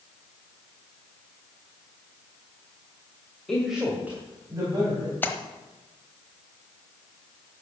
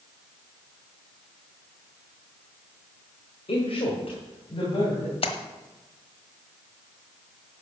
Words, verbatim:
In short, the verdict